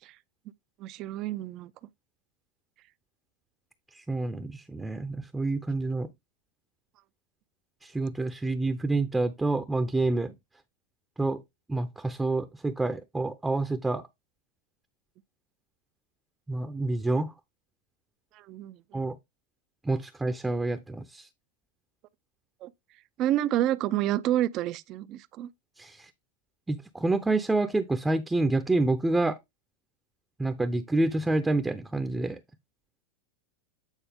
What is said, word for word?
面白いの、なんか。そうなんですね。そういう感じの仕事や スリーディー プリンターと、まあ、ゲームと、まあ、仮想世界を合わせた、まあ、ビジョンうんうんうん。を持つ会社をやってます。あれ、なんか誰かもう雇われたりしてるんですか？いこの会社は結構最近逆に僕がなんかリクルートされたみたいな感じで、